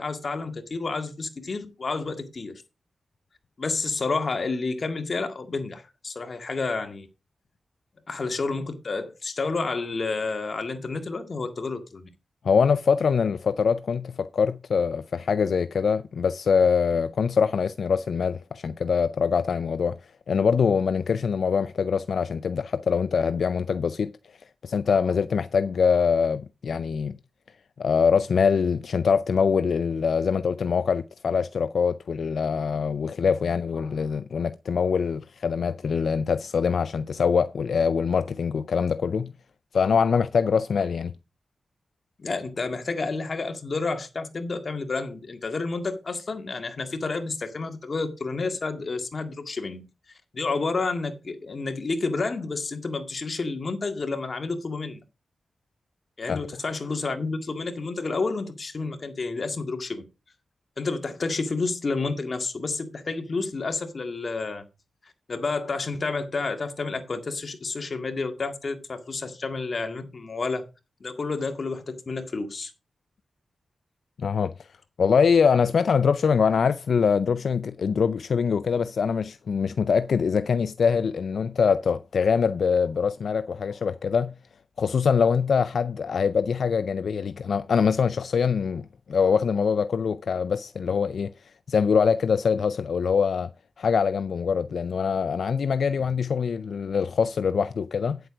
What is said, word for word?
عاوز تعلم كتير وعاوز فلوس كتير وعاوز وقت كتير. بس الصراحه اللي يكمل فيها لا هو بينجح الصراحه. هي حاجه يعني احلى شغل ممكن ت- تشتغله على ال- على الانترنت دلوقتي هو التجاره الالكترونيه. هو انا في فتره من الفترات كنت فكرت آه، في حاجه زي كده، بس آه، كنت صراحه ناقصني راس المال، عشان كده تراجعت عن الموضوع. لان برضو ما ننكرش ان الموضوع محتاج راس مال عشان تبدا، حتى لو انت هتبيع منتج بسيط، بس انت ما زلت محتاج آه، يعني آه، راس مال عشان تعرف تمول ال- زي ما انت قلت المواقع اللي بتدفع لها اشتراكات وال- آه، وخلافه يعني، وال- وانك تمول الخدمات اللي انت هتستخدمها عشان تسوق وال- آه، والماركتينج والكلام ده كله. فنوعا ما محتاج راس مال يعني. لا انت محتاج اقل حاجه ألف دولار عشان تعرف تبدا وتعمل براند انت غير المنتج اصلا. يعني احنا في طريقه بنستخدمها في التجاره الالكترونيه اسمها اسمها الدروب شيبنج. دي عباره عن انك انك ليك براند بس انت ما بتشتريش المنتج غير لما العميل يطلبه منك. يعني انت ما بتدفعش فلوس، العميل بيطلب منك المنتج الاول وانت بتشتريه من مكان تاني. ده اسمه دروب شيبنج. انت ما بتحتاجش فلوس للمنتج نفسه بس بتحتاج فلوس للاسف لل ده بقى عشان تعمل تع- تعرف تعمل اكونتات السوشيال ميديا وتعرف تدفع فلوس عشان تعمل اعلانات ممولة. ده كله ده كله بيحتاج منك فلوس. اها. والله انا سمعت عن الدروب شيبنج، وانا عارف الدروب شيبنج الدروب شيبنج وكده، بس انا مش مش متاكد اذا كان يستاهل ان انت ت- تغامر ب- براس مالك وحاجه شبه كده، خصوصا لو انت حد هيبقى دي حاجه جانبيه ليك. انا انا مثلا شخصيا واخد الموضوع ده كله كبس اللي هو ايه، زي ما بيقولوا عليها كده سايد هاسل، او اللي هو حاجه على جنب مجرد، لانه انا انا عندي مجالي وعندي شغلي الخاص لوحده وكده.